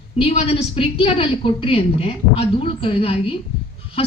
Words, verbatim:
ನೀವು ಅದನ್ನು ಸ್ಪ್ರಿಂಕ್ಲರಲ್ಲಿ ಕೊಟ್ರಿ ಅಂದರೆ ಆ ಧೂಳು ಇದಾಗಿ